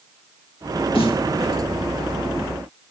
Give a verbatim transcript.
(no speech)